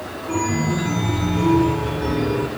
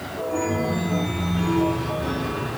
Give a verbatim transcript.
(no speech)